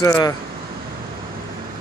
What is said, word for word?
Uh